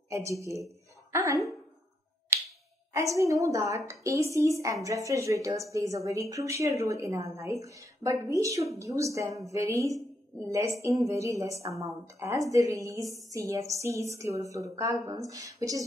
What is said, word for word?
educate. And as we know that A Cs and refrigerators plays a very crucial role in our life, but we should use them very less in very less amount, as they release C F Cs, chlorofluorocarbons, which is